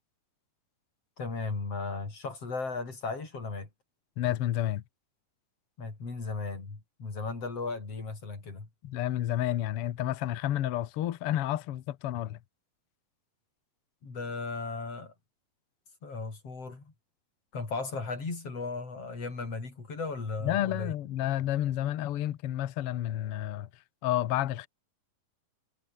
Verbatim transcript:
تمام. آه، الشخص ده لسه عايش ولا مات؟ مات من زمان. مات من زمان. من زمان ده اللي هو قد ايه مثلا كده؟ لا من زمان، يعني انت مثلا خمن العصور في انهي عصر بالظبط وانا اقول لك. ده في عصور. كان في عصر حديث اللي هو ايام مماليك وكده ولا لا ولا لا ايه؟ لا، ده من زمان قوي، يمكن مثلا من اه آه، بعد الخ...